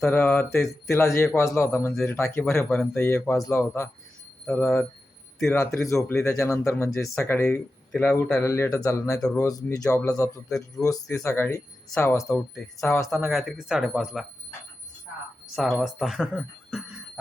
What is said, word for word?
तर अ, ते तिला जे एक वाजला होता म्हणजे टाकी भरेपर्यंत एक वाजला होता. तर अ, ती रात्री झोपली त्याच्यानंतर म्हणजे सकाळी तिला उठायला लेटच झालं. नाहीतर रोज मी जॉबला जातो तर रोज ती सकाळी सहा वाजता उठते. सहा वाजता ना काहीतरी साडेपाचला. सहा वाजता.